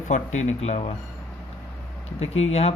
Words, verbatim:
Forty निकला हुआ। देखिए यहाँ